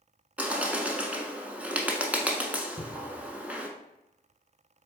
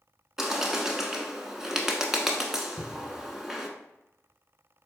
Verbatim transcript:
(no speech)